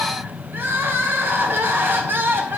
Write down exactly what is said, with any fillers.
(no speech)